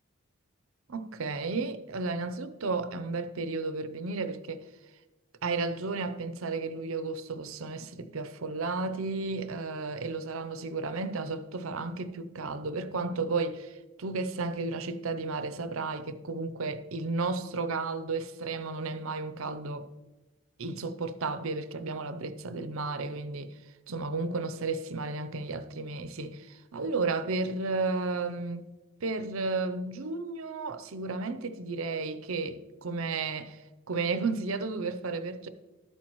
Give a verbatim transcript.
Ok, allora innanzitutto è un bel periodo per venire perché hai ragione a pensare che luglio e agosto possono essere più affollati eh, e lo saranno sicuramente, ma soprattutto farà anche più caldo, per quanto poi tu che sei anche di una città di mare saprai che comunque il nostro caldo estremo non è mai un caldo insopportabile perché abbiamo la brezza del mare, quindi insomma comunque non staresti male neanche negli altri mesi. Allora, per, ehm, per, eh, giugno sicuramente ti direi che come, come hai consigliato tu per fare per